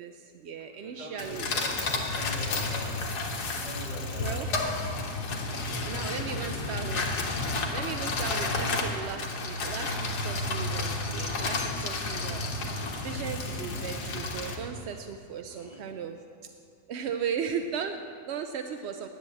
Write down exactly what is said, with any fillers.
this year. Initially, bro. Now let me even start with let me even start with this thing last week. Last week taught me one thing. Last week taught me that patience is a virtue, but don't settle for some kind of wait, don't don't settle for some